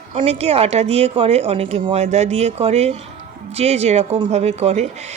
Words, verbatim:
অনেকে আটা দিয়ে করে, অনেকে ময়দা দিয়ে করে, যে যেরকমভাবে করে।